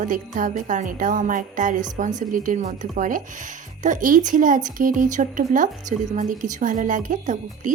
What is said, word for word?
দেখতে হবে, কারণ এটাও আমার একটা রেসপন্সিবিলিটির মধ্যে পড়ে। তো এই ছিল আজকের এই ছোট্ট ব্লগ। যদি তোমাদের কিছু ভালো লাগে তবে প্লিজ